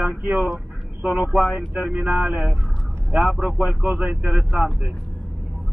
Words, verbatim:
Anch'io sono qua in terminale e apro qualcosa interessante.